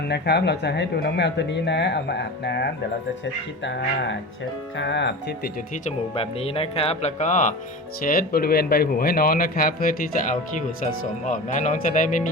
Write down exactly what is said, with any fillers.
นะครับเราจะให้ดูน้องแมวตัวนี้นะเอามาอาบน้ำเดี๋ยวเราจะเช็ดขี้ตาเช็ดคราบที่ติดอยู่ที่จมูกแบบนี้นะครับแล้วก็เช็ดบริเวณใบหูให้น้องนะครับเพื่อที่จะเอาขี้หูสะสมออกนะน้องจะได้ไม่มี